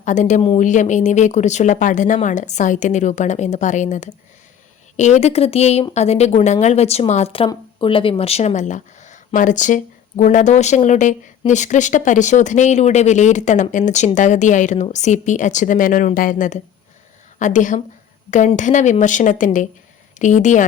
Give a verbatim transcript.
അതിൻ്റെ മൂല്യം എന്നിവയെക്കുറിച്ചുള്ള പഠനമാണ് സാഹിത്യ നിരൂപണം എന്ന് പറയുന്നത്. ഏത് കൃതിയെയും അതിൻ്റെ ഗുണങ്ങൾ വെച്ച് മാത്രം ഉള്ള വിമർശനമല്ല, മറിച്ച് ഗുണദോഷങ്ങളുടെ നിഷ്കൃഷ്ട പരിശോധനയിലൂടെ വിലയിരുത്തണം എന്ന ചിന്താഗതിയായിരുന്നു സി പി അച്യുതമേനോൻ ഉണ്ടായിരുന്നത്. അദ്ദേഹം ഖണ്ഡന വിമർശനത്തിൻ്റെ രീതിയാണ്